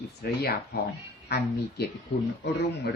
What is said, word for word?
อิสริยาภรณ์อันมีเกียรติคุณรุ่ง